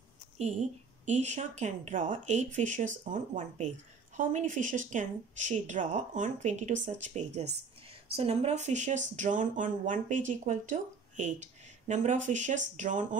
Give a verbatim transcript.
E. Isha can draw eight fishes on one page. How many fishes can she draw on twenty-two such pages? So number of fishes drawn on one page equal to eight. Number of fishes drawn on